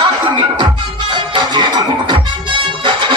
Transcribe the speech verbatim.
(no speech)